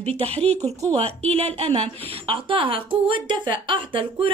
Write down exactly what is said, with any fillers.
بتحريك القوى إلى الأمام، أعطاها قوة دفع، أعطى الكرة